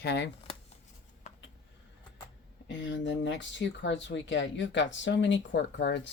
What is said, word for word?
Okay. And the next two cards we get, you've got so many court cards.